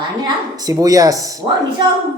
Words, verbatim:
Ano yan? Sibuyas. Wow, misaw.